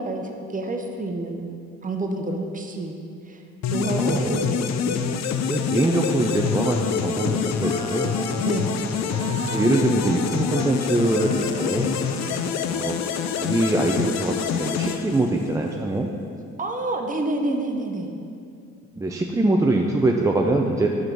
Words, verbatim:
자연스럽게 할 수 있는 방법은 그럼 혹시 개인적으로 이제 좋아하는 방법이 있어요. 네. 예를 들면 유튜브 콘텐츠를 어, 이 아이디를 써가지고 시크릿 모드 있잖아요, 창에. 아, 네네네네네네. 네, 시크릿 모드로 유튜브에 들어가면 이제